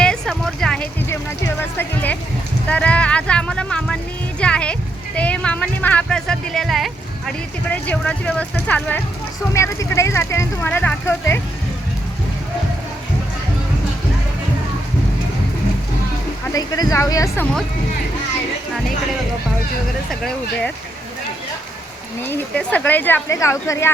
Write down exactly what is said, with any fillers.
समोर जे आहे ती जेवणाची व्यवस्था केली आहे। तर आज आम्हाला मामांनी जे आहे ते मामांनी महाप्रसाद दिलेला आहे आणि तिकडे जेवणाची व्यवस्था चालू आहे। सो मी आता तिकडेही जाते आणि तुम्हाला दाखवते। आता इकडे जाऊया समोर आणि इकडे बघा भाऊजी वगैरे सगळे उभे आहेत आणि इथे सगळे जे आपले गावकरी